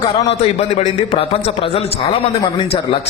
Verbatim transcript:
కరోనాతో ఇబ్బంది పడింది, ప్రపంచ ప్రజలు చాలా మంది మరణించారు, లక్ష